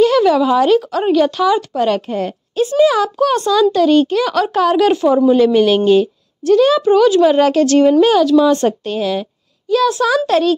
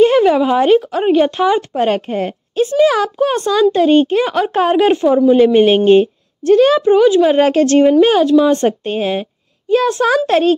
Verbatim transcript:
यह व्यवहारिक और यथार्थ परक है। इसमें आपको आसान तरीके और कारगर फॉर्मूले मिलेंगे जिन्हें आप रोजमर्रा के जीवन में आजमा सकते हैं। ये आसान तरीके